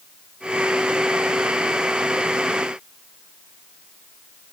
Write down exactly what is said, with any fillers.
(no speech)